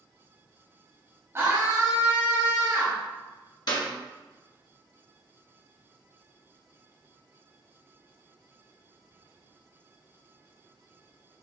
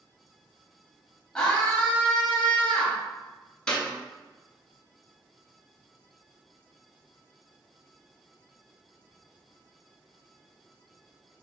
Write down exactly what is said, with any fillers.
(no speech)